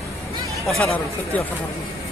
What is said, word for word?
অসাধারণ, সত্যি অসাধারণ।